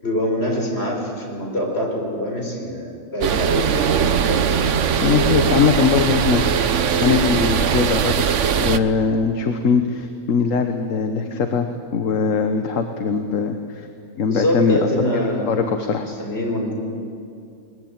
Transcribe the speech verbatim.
بيبقى منافس معاه في المنطقة بتاعته بيبقى ميسي بعيد عليه. ماشي عامة برضه احنا هنبقى نشوف مين مين اللاعب اللي هيكسبها ويتحط جنب جنب بالظبط أسامي أصلا كده خارقة بصراحة. مستنيين